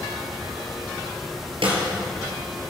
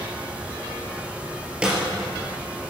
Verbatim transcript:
(no speech)